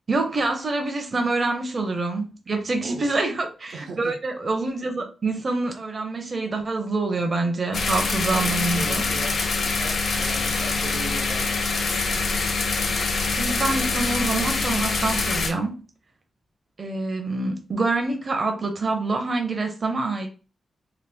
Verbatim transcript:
Yok ya, sorabilirsin ama öğrenmiş olurum. Yapacak hiçbir Olur. şey yok. Böyle olunca za- insanın öğrenme şeyi daha hızlı oluyor bence hafıza anlamında. Mesela mesela üniversitede neyi öğrendin? Şimdi ben de sana o zaman sormaktan soracağım. Ee, Guernica adlı tablo hangi ressama ait?